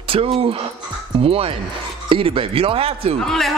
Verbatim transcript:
two, one. Eat it, baby. You don't have to. I'm gonna let her